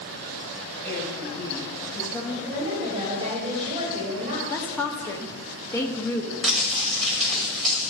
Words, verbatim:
Less fostered, they grew.